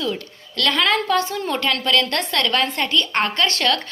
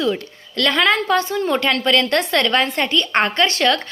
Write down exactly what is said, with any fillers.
लहानांपासून मोठ्यांपर्यंत सर्वांसाठी आकर्षक